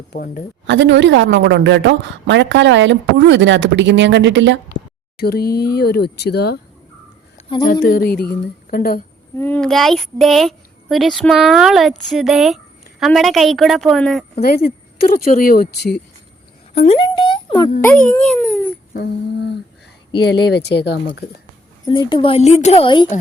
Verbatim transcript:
എളുപ്പമുണ്ട്. അതിനൊരു കാരണം കൂടെ ഉണ്ട് കേട്ടോ, മഴക്കാലം ആയാലും പുഴു ഇതിനകത്ത് പിടിക്കുന്ന ഞാൻ കണ്ടിട്ടില്ല. ചെറിയൊരു ഒച്ചിതാ അതിനകത്ത് കയറിയിരിക്കുന്നു കണ്ടോ ഗൈസ്. ദേ ഒരു സ്മാൾ ഒച്ച് ദേ നമ്മുടെ കൈ കൂടെ പോന്ന്. അതായത് ഇത്ര ചെറിയ ഒച്ച് അങ്ങനെയുണ്ട്. മുട്ട വിരിഞ്ഞു ഈ ഇലയെ വെച്ചേക്കാം നമുക്ക്, എന്നിട്ട് വലുതായി.